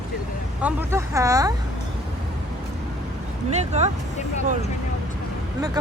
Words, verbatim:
Ama burada ha? Mega. Mega